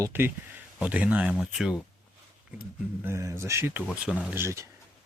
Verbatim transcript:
От гинаємо цю защиту, ось вона лежить.